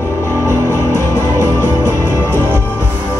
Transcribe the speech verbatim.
(no speech)